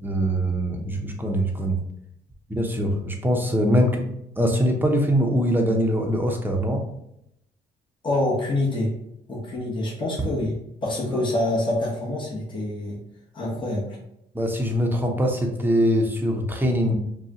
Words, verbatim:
Euh, je, je connais, je connais. Bien sûr. Je pense euh, même que ah, ce n'est pas le film où il a gagné le, le Oscar, non? Oh, aucune idée. Aucune idée. Je pense que oui. Parce que sa, sa performance, elle était incroyable. Bah, si je me trompe pas, c'était sur Training.